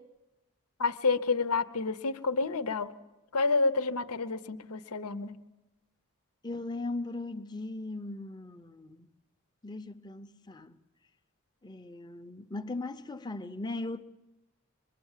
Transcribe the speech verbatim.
Passei aquele lápis assim, ficou bem legal. Quais as outras matérias assim que você lembra? Eu lembro de. Deixa eu pensar. É, matemática eu falei, né? Eu